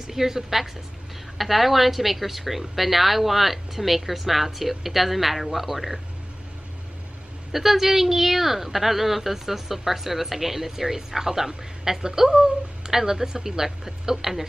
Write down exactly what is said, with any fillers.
Here's what the back says. I thought I wanted to make her scream, but now I want to make her smile too. It doesn't matter what order. That sounds really cute, but I don't know if this is the first or the second in the series. Hold on, let's look. Ooh, I love that Sophie Lark puts, oh, and there's